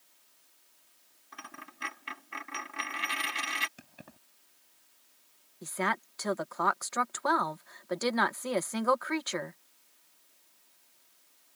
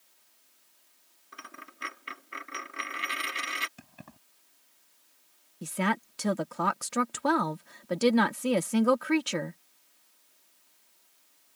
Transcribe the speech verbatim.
He sat till the clock struck twelve, but did not see a single creature.